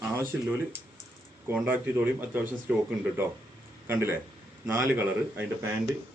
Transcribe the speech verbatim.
ആവശ്യമില്ലൊരു contact ചെയ്തോളിയും. അത്യാവശ്യം stock ഉണ്ട് കേട്ടോ. കണ്ടില്ലേ, നാല് കളറ്. അതിൻ്റെ പാൻറ്റ്